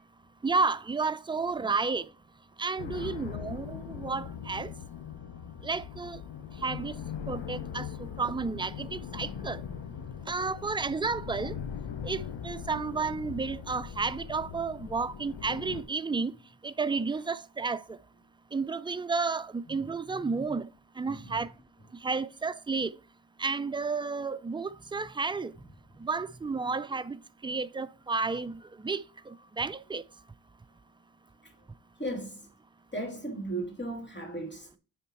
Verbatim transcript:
Yeah, you are so right. And do you know what else? Like uh, habits protect us from a negative cycle. Uh, for example, if uh, someone build a habit of uh, walking every evening, it uh, reduces stress, improving uh, improves the mood and ha- helps us sleep and uh, boosts uh, health. One small habits create a five big benefits. Yes, that's the beauty of habits.